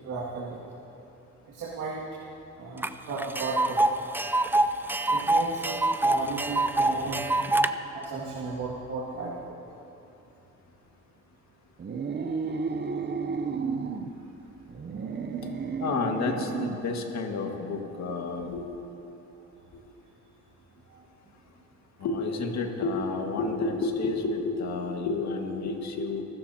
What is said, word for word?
to happen. It's a quite uh, tough about assumption about what happened. Ah, that's the best kind of book, uh, uh, isn't it? Uh, one that stays with uh, you and makes you